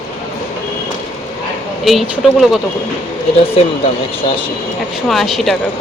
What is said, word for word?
এই ছোটগুলো কত করে? এটা সেম দাম একশো আশি একশো আশি টাকা।